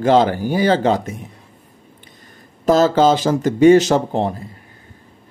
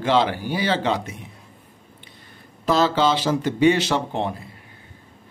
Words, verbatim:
गा रहे हैं या गाते हैं। ताकाशंत बे शब कौन है?